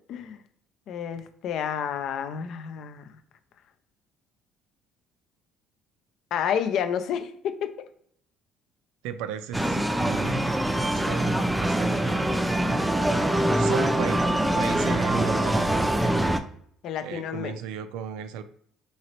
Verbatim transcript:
Este, ah, ay, ya no sé. ¿Te parece Brasil o en Latinoamérica? En Eh, Latinoamérica. comienzo yo con El Salvador.